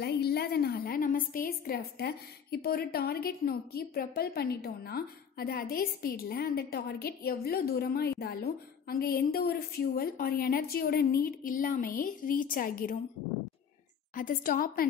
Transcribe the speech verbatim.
இல்லாதனால நம்ம ஸ்பேஸ் கிராஃப்டை இப்போ ஒரு டார்கெட் நோக்கி ப்ரொப்பல் பண்ணிட்டோம்னா அது அதே ஸ்பீடில் அந்த டார்கெட் எவ்வளோ தூரமாக இருந்தாலும் அங்கே எந்த ஒரு ஃபியூவல் ஆர் எனர்ஜியோட நீட் இல்லாமையே ரீச் ஆகிரும். அதை ஸ்டாப் பண்ண